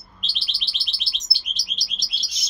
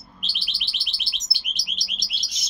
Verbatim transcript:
(no speech)